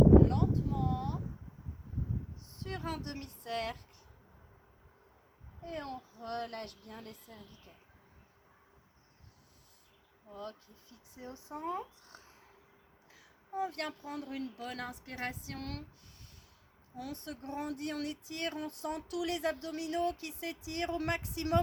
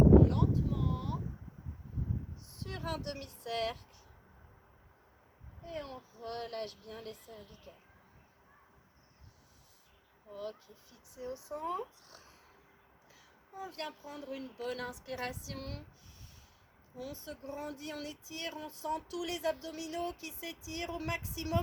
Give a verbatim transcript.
lentement sur un demi-cercle et on relâche bien les cervicales. Ok, fixé au centre. On vient prendre une bonne inspiration. On se grandit, on étire, on sent tous les abdominaux qui s'étirent au maximum.